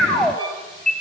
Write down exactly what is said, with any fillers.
(no speech)